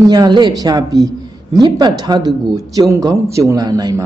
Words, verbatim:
nhà lệ phia bì nhịp bắt thà du go chồng gong chồng là này mà